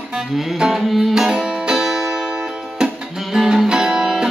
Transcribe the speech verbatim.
Mm-hmm.